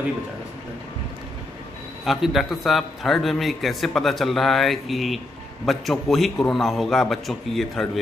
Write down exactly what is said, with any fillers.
भी बचा जा सकता है। आखिर डॉक्टर साहब थर्ड वेव में कैसे पता चल रहा है कि बच्चों को ही कोरोना होगा, बच्चों की ये थर्ड वेव